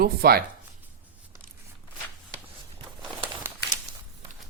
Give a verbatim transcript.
to five.